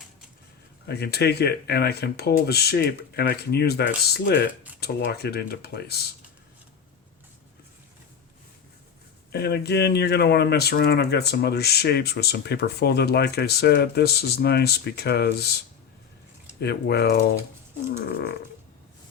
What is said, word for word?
I can take it and I can pull the shape and I can use that slit to lock it into place. And again, you're going to want to mess around. I've got some other shapes with some paper folded. Like I said, this is nice because it will